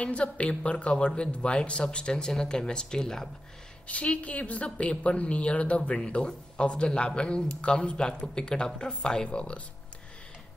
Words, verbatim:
finds a paper covered with white substance in a chemistry lab. She keeps the paper near the window of the lab and comes back to pick it up after five hours.